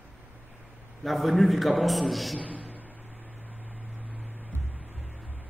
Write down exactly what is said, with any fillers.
L'avenir du Gabon se joue.